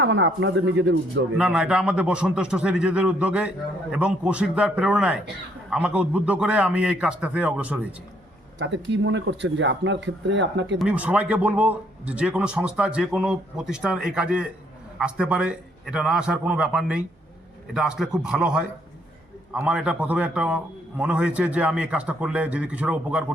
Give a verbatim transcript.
মানে আপনাদের নিজেদের উদ্যোগে? না না, এটা আমাদের বসন্ত স্টোর্সের নিজেদের উদ্যোগে এবং কৌশিকদার প্রেরণায় আমাকে উদ্বুদ্ধ করে আমি এই কাজটাতে অগ্রসর হয়েছি। তাতে কি মনে করছেন যে আপনার ক্ষেত্রে আপনাকে? আমি সবাইকে বলবো যে যে কোনো সংস্থা, যে কোনো প্রতিষ্ঠান এই কাজে আসতে পারে, এটা না আসার কোনো ব্যাপার নেই, এটা আসলে খুব ভালো হয়। আমার এটা প্রথমে একটা মনে হয়েছে যে আমি এই কাজটা করলে যদি কিছুটা উপকার